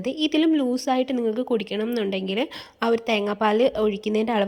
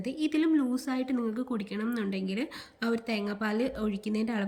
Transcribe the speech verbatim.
ഇതിലും ലൂസായിട്ട് നിങ്ങൾക്ക് കുടിക്കണം എന്നുണ്ടെങ്കിൽ ആ ഒരു തേങ്ങാപ്പാൽ ഒഴിക്കുന്നതിൻ്റെ അളവ്